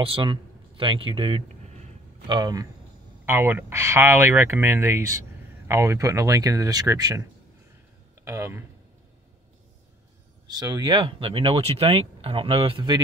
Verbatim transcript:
Awesome. Thank you, dude. Um, I would highly recommend these. I will be putting a link in the description. Um, so yeah, let me know what you think. I don't know if the video